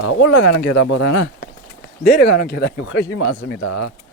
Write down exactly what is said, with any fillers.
올라가는 계단보다는 내려가는 계단이 훨씬 많습니다.